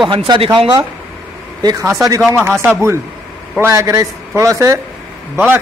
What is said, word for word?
तो हंसा दिखाऊंगा, एक हासा दिखाऊंगा, हासा बुल, थोड़ा एग्रेस, थोड़ा से बड़ा